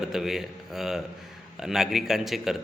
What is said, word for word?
कर्तव्य नागरिकांचे कर्तव्य